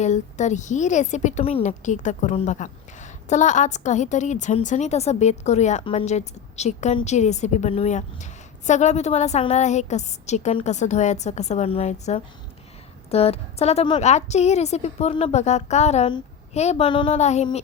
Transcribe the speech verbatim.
तर ही रेसिपी तुम्ही नक्की एकदा करून बघा. चला आज काहीतरी झणझणीत असं बेत करूया, म्हणजेच चिकनची रेसिपी बनवूया. सगळं मी तुम्हाला सांगणार आहे, कस चिकन कसं धुवायचं, कसं बनवायचं. तर चला तर मग आजची ही रेसिपी पूर्ण बघा, कारण हे बनवणार आहे मी